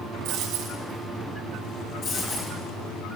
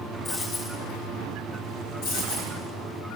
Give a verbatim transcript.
(no speech)